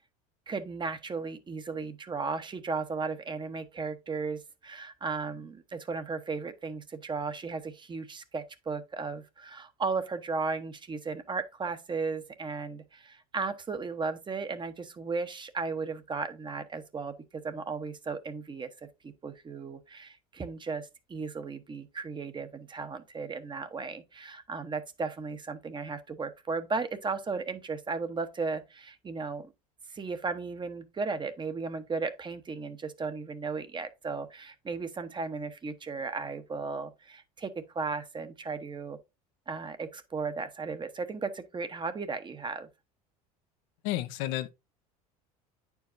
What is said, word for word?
could naturally easily draw. She draws a lot of anime characters. Um, it's one of her favorite things to draw. She has a huge sketchbook of all of her drawings. She's in art classes and absolutely loves it. And I just wish I would have gotten that as well because I'm always so envious of people who can just easily be creative and talented in that way. Um, that's definitely something I have to work for, but it's also an interest. I would love to, you know, see if I'm even good at it. Maybe I'm a good at painting and just don't even know it yet. So maybe sometime in the future, I will take a class and try to uh, explore that side of it. So I think that's a great hobby that you have. Thanks. And it